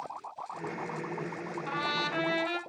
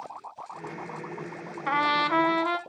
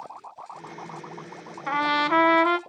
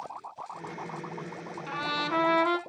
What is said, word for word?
(no speech)